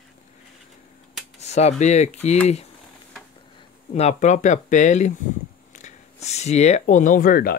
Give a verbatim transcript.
saber aqui na própria pele se é ou não verdade.